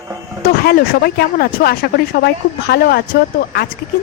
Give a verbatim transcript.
তো হ্যালো সবাই, কেমন আছো? আশা করি সবাই খুব ভালো আছো। তো আজকে কিন্তু